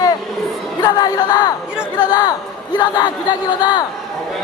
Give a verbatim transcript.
일어나 일어나 일어나 일어나 그냥 일어나.